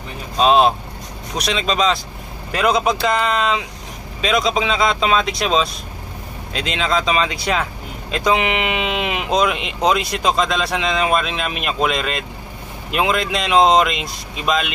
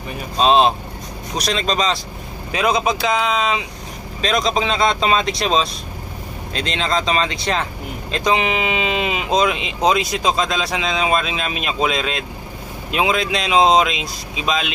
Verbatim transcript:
Oo. Kung siya nagbabawas. Pero kapag ka, pero kapag naka-automatic siya, boss, edi naka-automatic siya. Hmm. Itong or, orange ito, kadalasan na ng wiring namin niya kulay red. Yung red na yan o orange, kibali